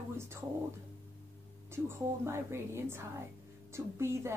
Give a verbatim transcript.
I was told to hold my radiance high, to be that